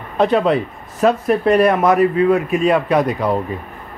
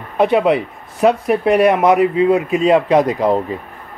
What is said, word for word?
अच्छा भाई, सबसे पहले हमारे व्यूअर के लिए आप क्या दिखाओगे?